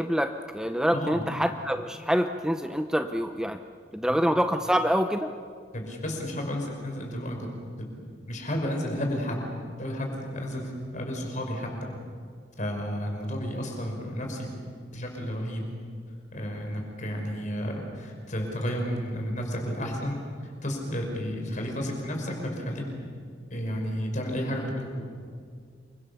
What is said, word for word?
جاب لك لدرجة إن أنت إمم. حتى مش حابب تنزل interview يعني للدرجة دي الموضوع كان صعب أوي كده؟ هي مش بس مش حابب أنزل تنزل تبقى ت ت مش حابب أنزل أقابل حد، مش حابب حد أنزل أقابل صحابي حتى، فالموضوع بيأثّر نفسي بشكل رهيب، آآ إنّك يعني ت تغيّر من من نفسك للأحسن، تص بيخلّيك تثق في نفسك، فبتخلّيك يعني تعمل أي حاجة بحُب.